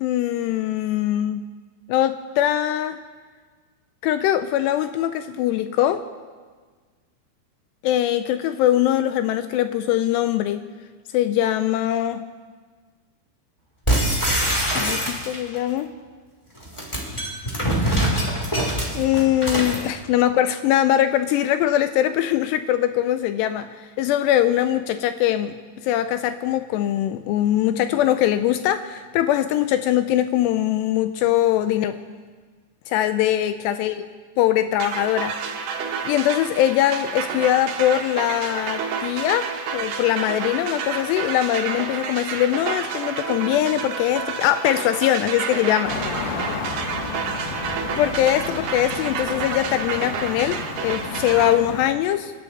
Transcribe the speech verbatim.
Mm, otra, creo que fue la última que se publicó. Eh, creo que fue uno de los hermanos que le puso el nombre. Se llama... ¿Cómo se llama? Mm, no me acuerdo, nada más recuerdo, sí recuerdo la historia, pero no recuerdo cómo se llama. Es sobre una muchacha que se va a casar como con un muchacho, bueno, que le gusta, pero pues este muchacho no tiene como mucho dinero, o sea, es de clase pobre trabajadora. Y entonces ella es cuidada por la tía, eh, por la madrina, una cosa así, y la madrina empieza como a decirle, no, es que no te conviene, porque esto, ah, persuasión, así es que se llama. Porque esto, porque esto, y entonces ella termina con él, él se va unos años